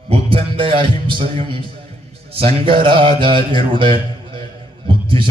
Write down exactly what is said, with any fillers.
ബുദ്ധന്റെ അഹിംസയും ശങ്കരാചാര്യരുടെ